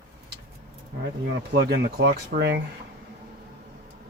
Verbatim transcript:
All right, then you want to plug in the clock spring.